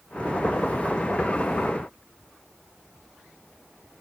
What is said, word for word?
(no speech)